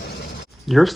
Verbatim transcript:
You're